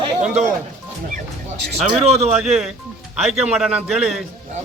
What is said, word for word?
ಒಂದು ಅವಿರೋಧವಾಗಿ ಆಯ್ಕೆ ಮಾಡೋಣ ಅಂತೇಳಿ